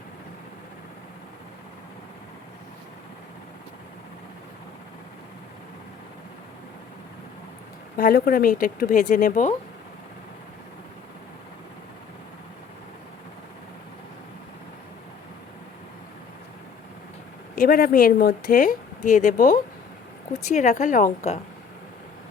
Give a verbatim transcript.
ভালো করে আমি এটা একটু ভেজে নেব। এবার আমি এর মধ্যে দিয়ে দেব কুচিয়ে রাখা লঙ্কা।